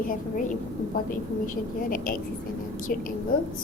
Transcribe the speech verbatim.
We have a very important information here that x is an acute angle.